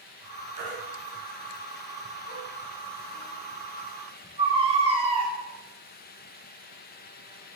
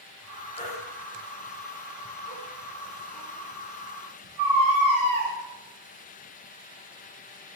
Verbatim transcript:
(no speech)